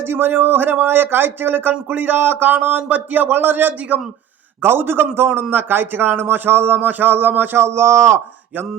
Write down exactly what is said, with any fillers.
അതിമനോഹരമായ കാഴ്ചകൾ കൺകുളിരാ കാണാൻ പറ്റിയ വളരെയധികം കൗതുകം തോന്നുന്ന കാഴ്ചകളാണ്. മാഷാ അല്ലാഹ് മാഷാ അല്ലാഹ് മാഷാ അല്ലാഹ്.